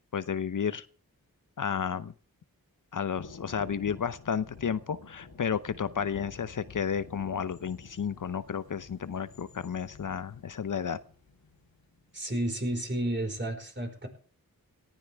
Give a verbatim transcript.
pues de vivir a, a los, o sea, vivir bastante tiempo, pero que tu apariencia se quede como a los veinticinco, ¿no? Creo que sin temor a equivocarme es la, esa es la edad. Sí, sí, sí, exacto, exacta.